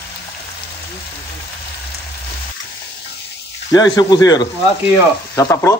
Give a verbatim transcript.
E aí, seu cozinheiro? Aqui, ó. Já tá pronto?